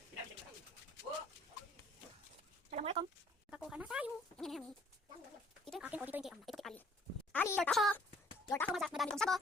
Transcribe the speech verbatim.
Assalamualaikum. Nakakuha na tayo. Yan, yan, yan. Ito yung akin o dito yung kay Amma. Ito kay Ali. Ali, your taho. Your taho, madami kong sato.